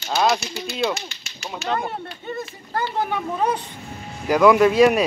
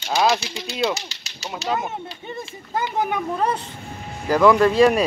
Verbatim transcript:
Ah, sí, Pitillo. ¿Cómo estamos? Estamos enamorosos. ¿De dónde viene?